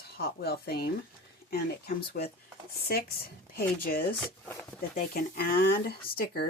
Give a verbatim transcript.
Hot Wheel theme, and it comes with six pages that they can add stickers.